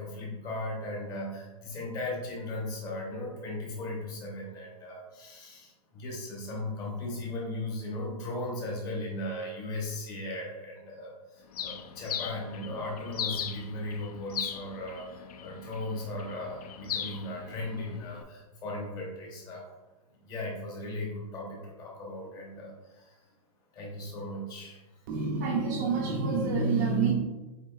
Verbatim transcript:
Flipkart, and uh, this entire chain runs uh, you know twenty-four into seven. And uh, yes, uh, some companies even use you know drones as well in uh, U S A and uh, uh, Japan. You know, autonomous delivery robots or uh, uh, drones are uh, becoming a trend in uh, foreign countries. Uh, yeah, it was a really good topic to talk about, and uh, thank you so much. Thank you so much. It was uh, lovely